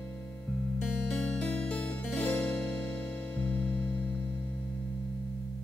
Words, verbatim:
(no speech)